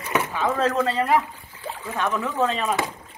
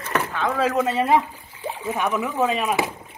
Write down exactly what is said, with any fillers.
Thả vào đây luôn này nha nhá. Tôi thả vào nước luôn này nha này.